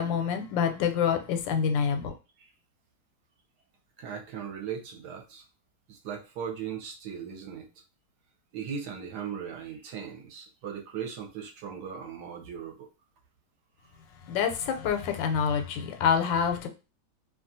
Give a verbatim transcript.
moment, but the growth is undeniable. I can relate to that. It's like forging steel, isn't it? The heat and the hammer are intense, but they create something stronger and more durable. That's a perfect analogy. I'll have to